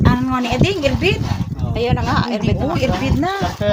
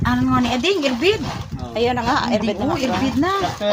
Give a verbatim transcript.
Ano nga ni Ading, Elbid? Ayun na nga, Elbid na nga. Elbid na.